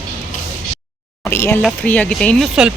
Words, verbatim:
ನೋಡಿ ಎಲ್ಲ ಫ್ರೀ ಆಗಿದೆ. ಇನ್ನೂ ಸ್ವಲ್ಪ